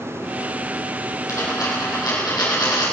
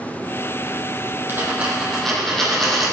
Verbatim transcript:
(no speech)